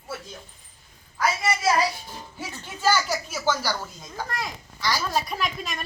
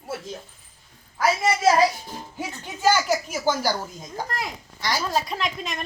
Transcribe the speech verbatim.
बुझियो आई में जे है हिचकिचा के की कोन जरूरी है नहीं आई खाना पीना में